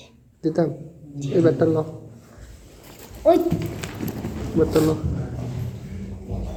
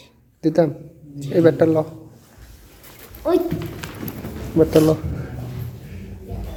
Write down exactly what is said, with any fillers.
দিতাম এই ব্যাটটা ল ওই ব্যাটটা ল